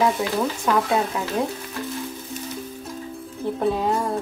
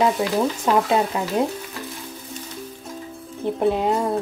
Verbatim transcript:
போயிடும், சாஃப்டாக இருக்காது. இப்போ